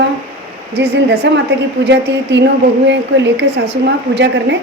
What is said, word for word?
जिस दिन दशा माता की पूजा थी, तीनों बहुएं को लेकर सासू माँ पूजा करने